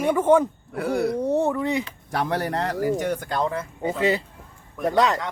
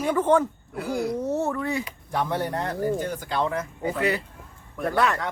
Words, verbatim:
ครับทุกคนโอ้โหดูดิจำไว้เลยนะเรนเจอร์สเกลนะโอเคอยากได้